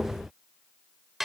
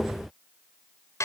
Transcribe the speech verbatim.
(no speech)